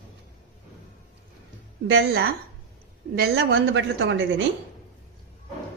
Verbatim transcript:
ಬೆಲ್ಲ ಬೆಲ್ಲ ಒಂದು ಬಟ್ಲು ತೊಗೊಂಡಿದ್ದೀನಿ.